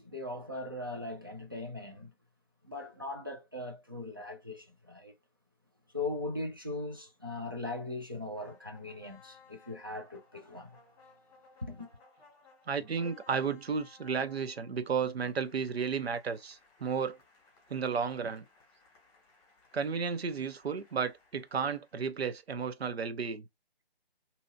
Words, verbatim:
They offer uh, like entertainment, but not that uh, true relaxation, right? So, would you choose uh, relaxation over convenience if you had to pick one? I think I would choose relaxation because mental peace really matters more in the long run. Convenience is useful, but it can't replace emotional well being.